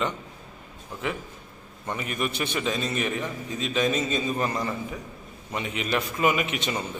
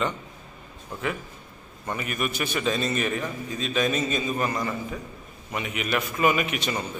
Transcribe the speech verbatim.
Okay, మనకి ఇది వచ్చేసి డైనింగ్ ఏరియా. ఇది డైనింగ్ ఎందుకు అన్నానంటే మనకి లెఫ్ట్లోనే కిచెన్ ఉంది.